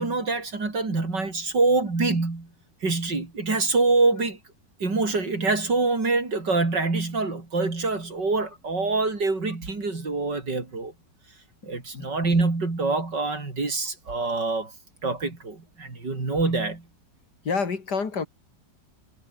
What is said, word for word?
You know that Sanatan Dharma is so big history. It has so big emotion. It has so many uh, traditional cultures over all. Everything is over there, bro. It's not enough to talk on this uh, topic, bro. And you know that. Yeah, we can't